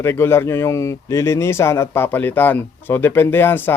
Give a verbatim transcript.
regular nyo yung lilinisan at papalitan. So depende yan sa